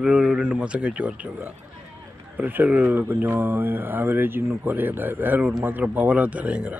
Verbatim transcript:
ரெண்டு மாதம் கழிச்சு வர சொல்கிறேன். ப்ரெஷர் கொஞ்சம் ஆவரேஜ் இன்னும் குறையல, வேறு ஒரு மாத்திரை பவராக தரேங்கிறேன்.